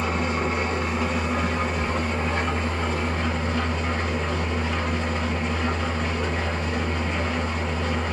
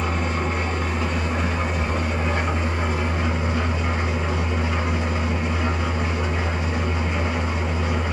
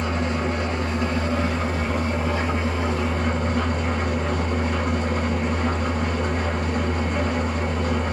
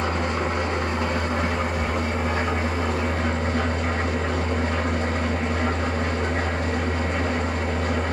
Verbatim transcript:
(no speech)